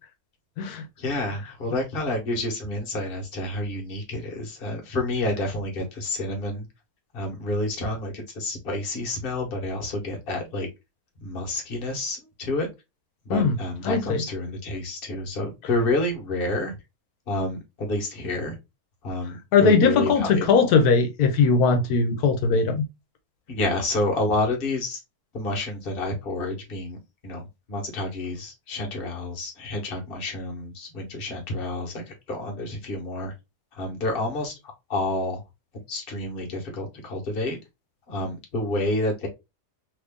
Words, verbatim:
Yeah, well, that kind of gives you some insight as to how unique it is. Uh, for me, I definitely get the cinnamon um, really strong, like it's a spicy smell, but I also get that like muskiness to it. But Hmm, um, I that see. comes through in the taste too. So they're really rare, um, at least here, um, Are they but really difficult to valuable. cultivate if you want to cultivate them? Yeah, so a lot of these, the mushrooms that I forage being, you know, matsutakis, chanterelles, hedgehog mushrooms, winter chanterelles, I could go on, there's a few more. Um, they're almost all extremely difficult to cultivate. Um, the way that they